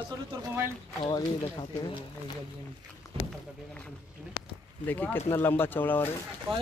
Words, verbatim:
और ये दिखाते हैं, देखिए कितना लंबा चौड़ा और